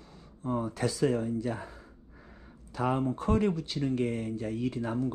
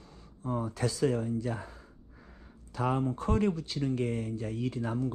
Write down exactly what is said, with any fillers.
어, 됐어요. 이제 다음은 컬이 붙이는 게 이제 일이 남은